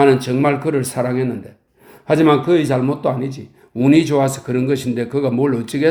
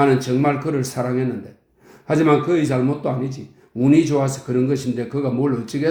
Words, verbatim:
나는 정말 그를 사랑했는데. 하지만 그의 잘못도 아니지. 운이 좋아서 그런 것인데 그가 뭘 어쩌겠어.